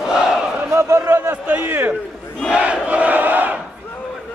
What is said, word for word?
Самооборона стоїть!